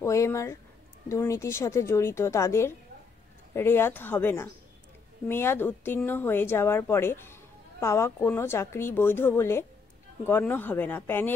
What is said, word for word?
OMR দুর্নীতির সাথে জড়িত তাদের রেয়াত হবে না। মেয়াদ উত্তীর্ণ হয়ে যাওয়ার পরে পাওয়া কোনো চাকরি বৈধ বলে গণ্য হবে না। প্যানেল